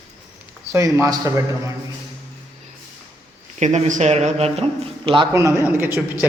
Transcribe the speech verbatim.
So ఇది master bedroom అండి. కింద మిస్ అయ్యారు కదా బెడ్రూమ్, లాక్ ఉన్నది అందుకే చూపించారు.